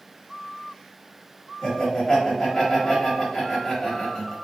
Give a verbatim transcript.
(no speech)